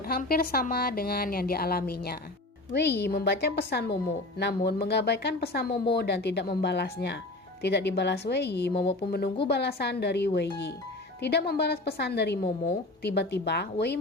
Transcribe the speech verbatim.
hampir sama dengan yang dialaminya. Wei Yi membaca pesan Momo, namun mengabaikan pesan Momo dan tidak membalasnya. Tidak dibalas Wei Yi, Momo pun menunggu balasan dari Wei Yi. Tidak membalas pesan dari Momo, tiba-tiba Wei Yi